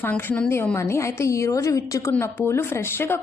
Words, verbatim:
Function ఉంది ఇవ్వమని. అయితే ఈరోజు విచ్చుకున్న పూలు ఫ్రెష్గా